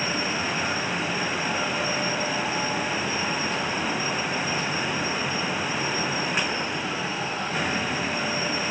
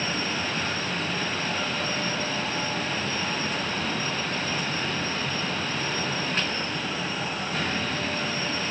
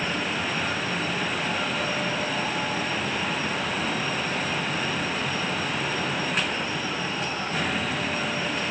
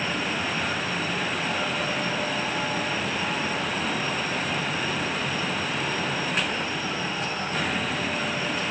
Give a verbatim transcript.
(no speech)